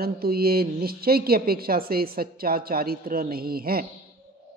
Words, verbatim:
परंतु ये निश्चय की अपेक्षा से सच्चा चारित्र नहीं है।